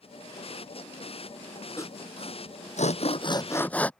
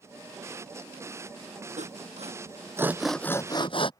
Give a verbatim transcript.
(no speech)